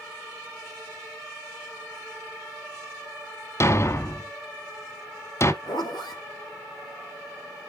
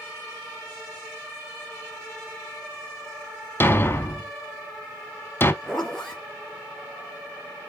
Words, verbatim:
(no speech)